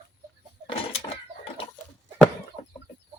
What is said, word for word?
(no speech)